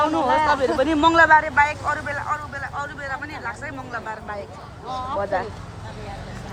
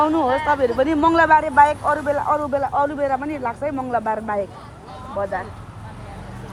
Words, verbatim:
आउनुहोस् तपाईहरु पनि मंगलबारे बाहेक अरु बेला अरु बेला अरु बेला पनि लाग्छ है मंगलबार बाहेक बजार